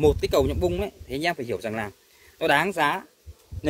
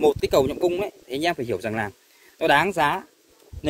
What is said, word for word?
một cái cầu nhộng bung ấy thì anh em phải hiểu rằng là nó đáng giá.